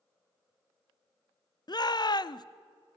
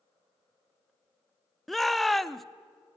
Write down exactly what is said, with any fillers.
Live!